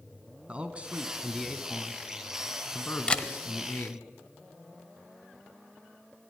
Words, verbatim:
The oak sleeps in the acorn. The bird wakes in the egg.